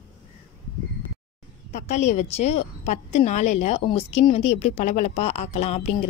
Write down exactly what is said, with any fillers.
தக்காளியை வச்சு பத்து நாளையில் உங்கள் ஸ்கின் வந்து எப்படி பளபளப்பாக ஆக்கலாம் அப்படிங்கிற